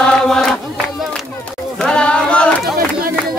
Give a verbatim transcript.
Salam